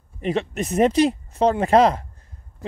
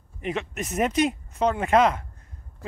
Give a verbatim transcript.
You got, this is empty, fight in the car.